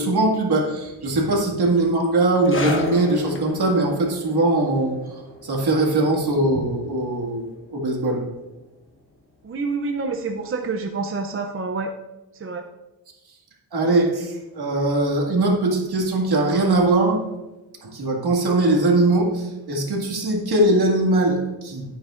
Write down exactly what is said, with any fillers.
Souvent, en plus, bah, je sais pas si t'aimes les mangas ou les animés, des choses comme ça, mais en fait, souvent, on, ça fait référence au, au, au baseball. Oui, oui, oui, non, mais c'est pour ça que j'ai pensé à ça. Enfin, ouais, c'est vrai. Allez, euh, une autre petite question qui a rien à voir, qui va concerner les animaux. Est-ce que tu sais quel est l'animal qui